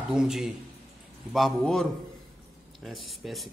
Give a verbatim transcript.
cardume de, de barbo ouro, essa espécie